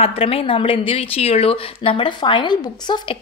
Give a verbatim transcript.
മാത്രമേ നമ്മൾ എന്ത് ചെയ്യുള്ളൂ, നമ്മുടെ ഫൈനൽ ബുക്സ് ഓഫ്